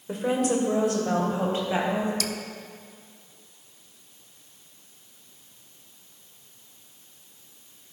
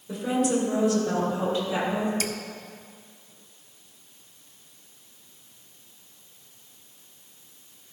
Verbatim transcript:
The friends of Roosevelt hoped that Roosevelt